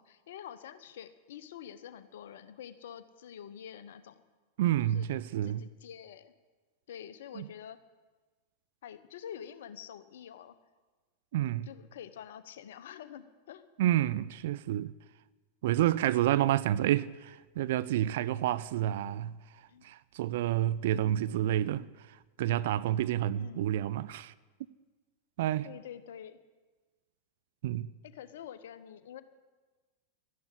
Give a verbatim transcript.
因为好像学艺术也是很多人会做自由业的那种，就嗯，确是自实。己接，对，所以我觉得还就是有一门手艺哦，就嗯可以赚到钱了。嗯，确实，我也是开始在慢慢想着，诶，要不要自己开个画室啊，做个别的东西之类的，跟人家打工毕竟很无嗯，聊嘛。哎，对对对。嗯哎，可是我觉得你因为